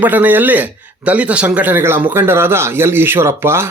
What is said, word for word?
ಪ್ರತಿಭಟನೆಯಲ್ಲಿ ದಲಿತ ಸಂಘಟನೆಗಳ ಮುಖಂಡರಾದ ಎಲ್ ಈಶ್ವರಪ್ಪ,